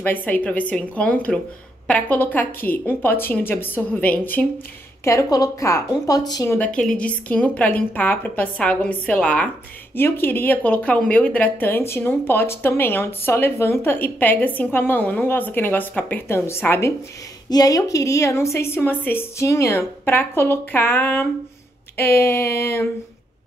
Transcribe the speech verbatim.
vai sair pra ver se eu encontro, pra colocar aqui um potinho de absorvente. Quero colocar um potinho daquele disquinho pra limpar, pra passar água micelar. E eu queria colocar o meu hidratante num pote também, onde só levanta e pega assim com a mão. Eu não gosto daquele negócio de ficar apertando, sabe? E aí eu queria, não sei se uma cestinha pra colocar... É...